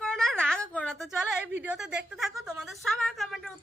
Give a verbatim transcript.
করো না, রাগও করো না। তো চলো এই ভিডিওতে দেখতে থাকো, তোমাদের সবার কমেন্টের